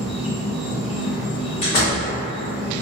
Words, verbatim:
(no speech)